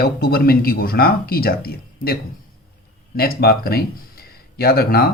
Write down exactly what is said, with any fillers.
अक्टूबर में इनकी घोषणा की जाती है। देखो नेक्स्ट बात करें, याद रखना